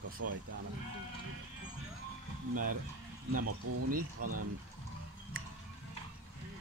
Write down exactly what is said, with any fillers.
a fajtának. Mert nem a póni, hanem